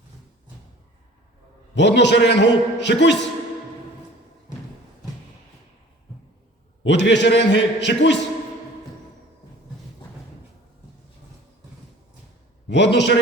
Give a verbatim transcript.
В одну шеренгу, шикусь! У дві шеренги, шикусь! В одну шеренгу.